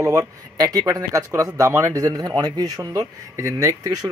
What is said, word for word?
All over একই প্যাটার্নে কাজ করা আছে, দামানের ডিজাইন দেখেন অনেক বেশি সুন্দর। এই যে নেক থেকে শুরু